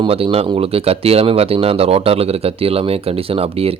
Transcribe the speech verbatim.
பார்த்திங்கன்னா உங்களுக்கு கத்தி எல்லாமே பார்த்திங்கன்னா அந்த ரோட்டாரில் இருக்கிற கத்தி எல்லாமே கண்டிஷன் அப்படியே இருக்குது.